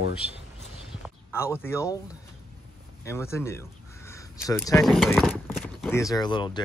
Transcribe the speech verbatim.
Out with the old and with the new. So technically, these are a little different.